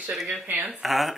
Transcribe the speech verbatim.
Should have good pants. Uh-huh.